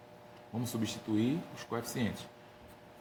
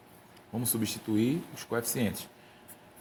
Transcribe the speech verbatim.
Vamos substituir os coeficientes.